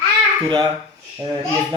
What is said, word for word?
która jest